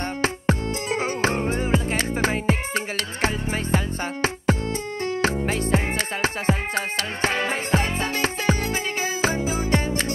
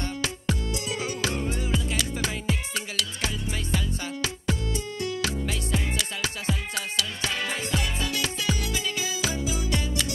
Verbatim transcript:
Look out for my next single, it's called My Salsa. My salsa, salsa, salsa, salsa.